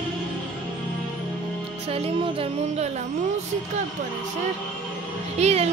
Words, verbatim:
Salimos del mundo de la música, al parecer, y del